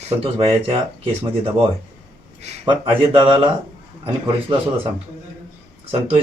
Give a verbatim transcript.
संतोष भाईच्या केसमध्ये दबाव आहे. पण अजितदादाला आणि फडणवीसला सुद्धा सांगतो, संतोष